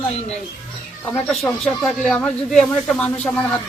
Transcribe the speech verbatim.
নাই নাই। আমার একটা সংসার থাকলে, আমার যদি এমন একটা মানুষ আমার হাত